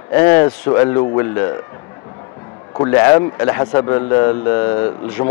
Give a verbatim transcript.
آه السؤال الاول، كل عام على حسب الجمهور